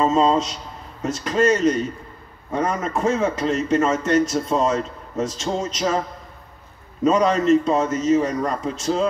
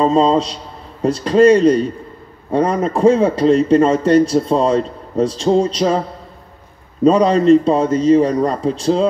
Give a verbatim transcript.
Marsh has clearly and unequivocally been identified as torture, not only by the U N rapporteur,